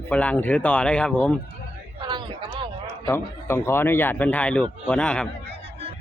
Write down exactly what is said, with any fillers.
ฝรั่งถือต่อได้ครับผมต้องต้องขออนุญาตเพิ่นถ่ายรูปก่อนนะครับ